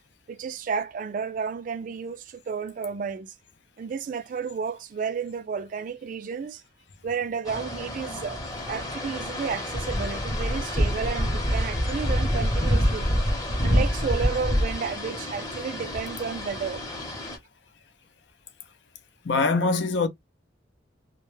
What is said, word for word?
which is trapped underground, can be used to turn turbines. And this method works well in the volcanic regions where underground heat is actually easily accessible. It is very stable and it can actually run continuously, unlike solar or wind, which actually depends on weather. Biomass is al-